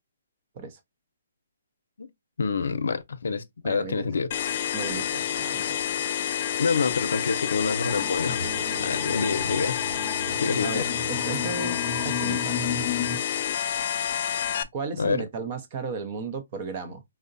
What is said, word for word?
por eso. Mm, bueno, tienes, la Bueno, verdad tiene mira, sentido. no, listo. No, no, pero tranquilo, sí tengo una, una buena. A ver, diga, diga. Aquí lo A ver, escucho. esta está facilita. ¿Cuál es A el ver. metal más caro del mundo por gramo?